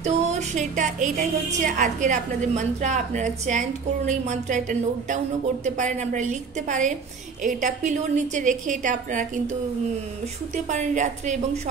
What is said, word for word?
তো সেটা এইটাই হচ্ছে আজকের আপনাদের মন্ত্র। আপনারা চ্যান্ট করুন এই মন্ত্র, এটা নোট ডাউনও করতে পারেন, আপনারা লিখতে পারেন। এটা পিলোর নিচে রেখে এটা আপনারা কিন্তু শুতে পারেন রাত্রে এবং